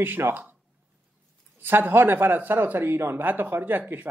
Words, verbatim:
میشناخت. صدها نفر از سراسر ایران و حتی خارج از کشور